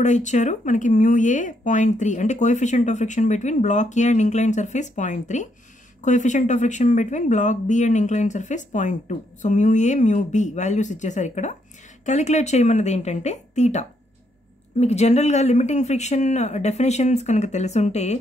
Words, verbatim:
కూడా ఇచ్చారు మనకి మ్యూ ఏ పాయింట్ త్రీ అంటే coefficient of friction between black A and incline surface point three, coefficient of friction between block B and incline surface point two. So mu A mu B values ఇచ్చేసారు. ఇక్కడ calculate చేయమన్నది ఏంటంటే theta. మీకు జనరల్గా limiting friction definitions కనుక తెలుసుంటే